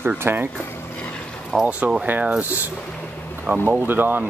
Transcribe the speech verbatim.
Their tank also has a molded on